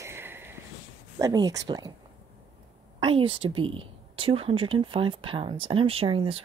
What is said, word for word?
Let me explain. I used to be two hundred five pounds, and I'm sharing this